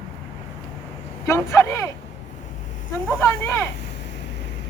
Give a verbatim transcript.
경찰이, 정부관이